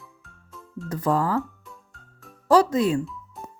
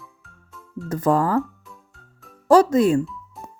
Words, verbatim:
два, один.